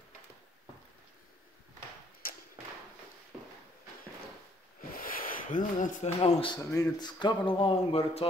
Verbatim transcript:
Well, that's the house. I mean, it's coming along, but it's all